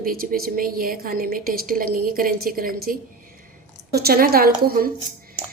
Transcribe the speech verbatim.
बीच बीच में यह खाने में टेस्टी लगेंगी, क्रंची क्रंची। तो चना दाल को हम